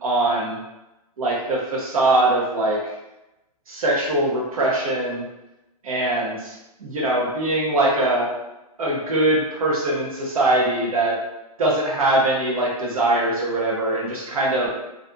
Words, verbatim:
on like the facade of like sexual repression and you know being like a a good person in society that doesn't have any like desires or whatever and just kind of